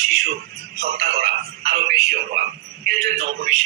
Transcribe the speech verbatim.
শিশু হত্যা করা আরো বেশি অপরাধ। এর জন্য